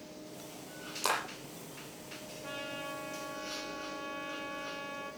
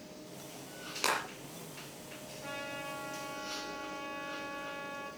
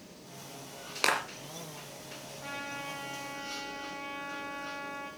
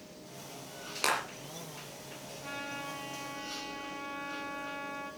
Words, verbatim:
(no speech)